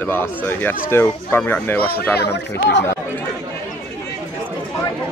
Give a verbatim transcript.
The bar. So yeah, still Banbury at nil, Westwood driving on twenty-two now.